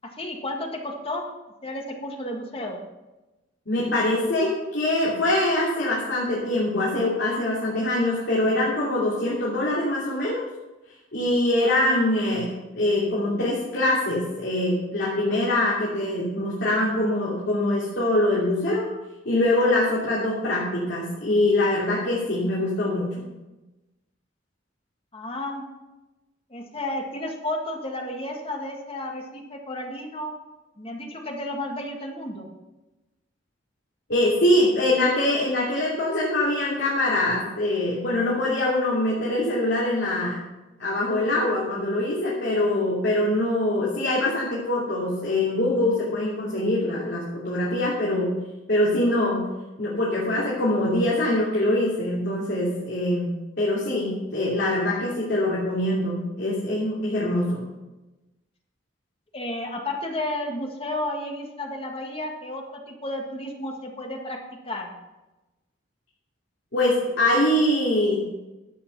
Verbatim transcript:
Así, ¿cuánto te costó hacer ese curso de buceo? Me parece que fue hace bastante tiempo, hace, hace bastantes años, pero eran como doscientos dólares más o menos. Y eran eh, eh, como tres clases. Eh, la primera que te mostraban cómo, cómo es todo lo del buceo y luego las otras dos prácticas. Y la verdad que sí, me gustó mucho. Ah, ese, ¿tienes fotos de la belleza de ese arrecife coralino? Me han dicho que es de los más bellos del mundo. Eh, sí, en aquel, en aquel entonces no habían cámaras, eh, bueno, no podía uno meter el celular en la, abajo del agua cuando lo hice, pero, pero no, sí hay bastantes fotos, en Google se pueden conseguir la- las fotografías, pero, pero sí no, no, porque fue hace como diez años que lo hice, entonces, eh, pero sí, eh, la verdad que sí te lo recomiendo, es, es, es hermoso. Eh, aparte del buceo ahí en Isla de la Bahía, ¿qué otro tipo de turismo se puede practicar? Pues hay